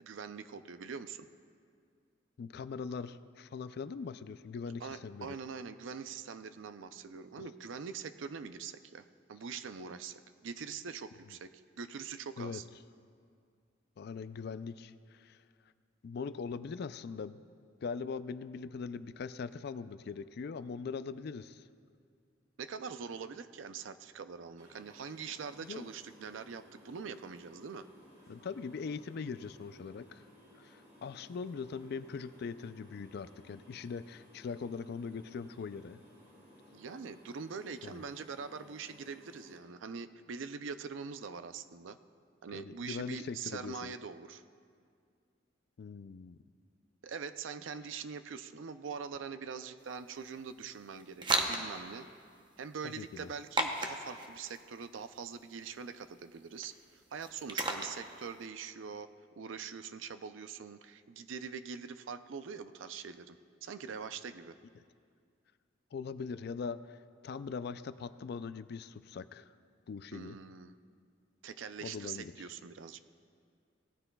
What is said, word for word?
güvenlik oluyor biliyor musun? Kameralar falan filan da mı bahsediyorsun? Güvenlik A- sistemleri. Aynen aynen güvenlik sistemlerinden bahsediyorum. Hani güvenlik sektörüne mi girsek ya? Ha, bu işle mi uğraşsak? Getirisi de çok yüksek. Götürüsü çok az. Evet. Aynen güvenlik. Monuk olabilir aslında. Galiba benim bildiğim kadarıyla birkaç sertif almamız gerekiyor ama onları alabiliriz. Ne kadar zor olabilir ki yani sertifikaları almak? Hani hangi işlerde Yok. çalıştık, neler yaptık bunu mu yapamayacağız değil mi? Yani tabii ki bir eğitime gireceğiz sonuç olarak. Aslında olunca zaten benim çocuk da yeterince büyüdü artık. Yani işine çırak olarak onu da götürüyorum çoğu yere. Yani durum böyleyken Yani bence beraber bu işe girebiliriz yani. Hani belirli bir yatırımımız da var aslında. Hani yani bu işe güvenlik bir sektörü diyorsun. sermaye de olur. Hmm. Evet sen kendi işini yapıyorsun ama bu aralar hani birazcık daha hani çocuğunu da düşünmen gerekiyor bilmem ne. Hem Tabii ki böylelikle de. belki daha farklı bir sektöre daha fazla bir gelişme de kat edebiliriz. Hayat sonuçta hani sektör değişiyor, uğraşıyorsun, çabalıyorsun. Gideri ve geliri farklı oluyor ya bu tarz şeylerin. Sanki revaçta gibi. Olabilir ya da tam revaçta patlamadan önce biz tutsak bu şeyi. Hmm, O da tekelleştirsek olabilir. diyorsun birazcık.